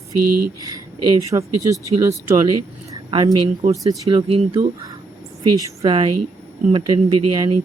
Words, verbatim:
Coffee এই সব কিছু ছিল স্টলে। আর মেন কোর্সে ছিল কিন্তু ফিশ ফ্রাই, মাটন বিরিয়ানি,